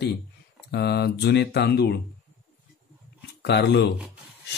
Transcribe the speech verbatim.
T जुने तांदूळ, कारलं,